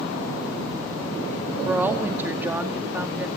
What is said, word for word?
For all winter John had found it